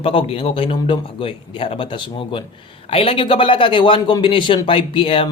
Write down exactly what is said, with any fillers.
pakog di na ko kahinomdom agoy diha ra ba ta sungugon ay lang yung kabalaga kay one combination five p m